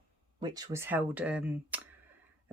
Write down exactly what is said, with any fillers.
which was held um,